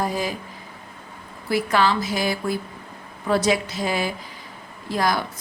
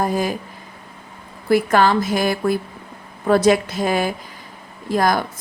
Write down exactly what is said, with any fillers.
है, कोई काम है, कोई प्रोजेक्ट है या